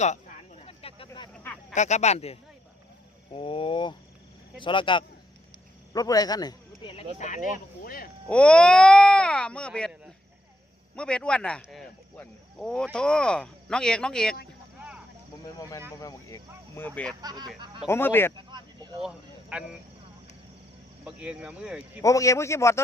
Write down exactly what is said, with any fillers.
ก็กะกลับบ้านดิโอ้สระกักรถผู้ใดคันนี่รถโอ้โอ้เมื่อเบ็ดเมื่อเบ็ดอ้วนอ่ะโอ้โธ่น้องเอกน้องเอกโมเมนต์โมเมนต์โมเมนต์บอกเอกมือเบ็ดมือเบ็ดโอ้มือเบ็ดโอ้อันบักเอกนะมือโอ้บักเอกมือคีย์บอร์ด